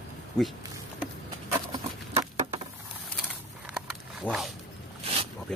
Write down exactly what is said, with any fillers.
Oui. Waouh.